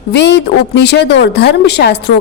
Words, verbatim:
वेद, उपनिषद और धर्म शास्त्रों